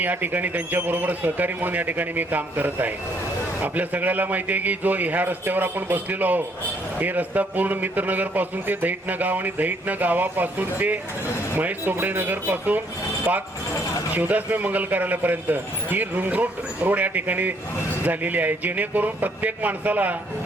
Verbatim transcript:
या ठिकाणी त्यांच्याबरोबर सहकारी म्हणून या ठिकाणी मी काम करत आहे। आपल्या सगळ्याला माहिती आहे की जो ह्या रस्त्यावर आपण बसलेलो आहोत हे रस्ता पूर्ण मित्रनगर पासून ते दहिटना गाव आणि दहिटना गावापासून ते महेश सोबडे नगर पासून पाक शिवदासमे मंगल कार्यालयापर्यंत ही रुंगरूट रोड या ठिकाणी झालेली आहे, जेणेकरून प्रत्येक माणसाला